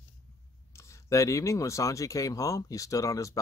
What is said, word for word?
That evening, when Sanji came home, he stood on his balcony.